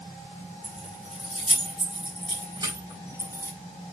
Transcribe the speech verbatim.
(no speech)